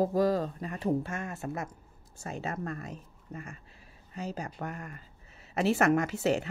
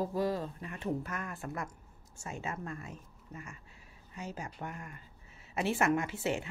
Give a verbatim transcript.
เวอร์นะคะถุงผ้าสำหรับใส่ด้ามไม้นะคะให้แบบว่าอันนี้สั่งมาพิเศษ